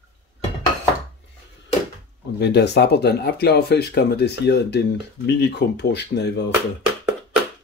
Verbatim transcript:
Und wenn der Sapper dann abgelaufen ist, kann man das hier in den Mini-Kompost schnell werfen.